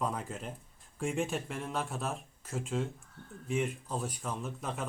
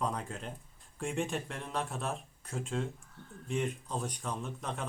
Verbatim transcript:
bana göre. Gıybet etmenin ne kadar kötü bir alışkanlık, ne kadar